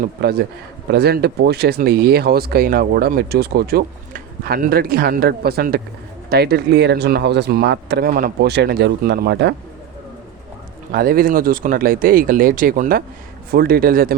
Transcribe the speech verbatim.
ప్రజె present post చేసిన ఏ హౌస్కి అయినా కూడా మీరు చూసుకోవచ్చు, హండ్రెడ్కి హండ్రెడ్ పర్సెంట్ టైటిల్ క్లియరెన్స్ ఉన్న హౌసెస్ మాత్రమే మనం పోస్ట్ చేయడం జరుగుతుందన్నమాట. అదేవిధంగా చూసుకున్నట్లయితే ఇక లేట్ చేయకుండా ఫుల్ డీటెయిల్స్ అయితే